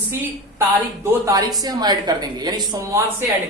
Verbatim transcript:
इसी तारीख दो तारीख से हम ऐड कर देंगे, यानी सोमवार से ऐड